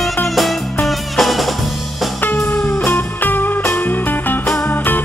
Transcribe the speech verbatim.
(no speech)